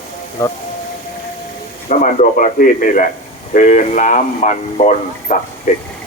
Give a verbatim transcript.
รถน้ำมันตัวประทีปนี่แหละคือน้ำมันบนศักดิ์สิทธิ์